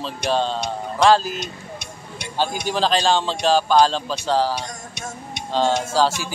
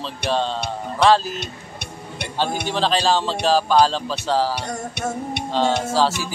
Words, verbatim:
mag-rally uh, at hindi mo na kailangan magpaalam pa sa uh, sa city